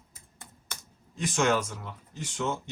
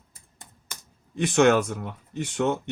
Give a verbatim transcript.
I S O yazdırma. I S O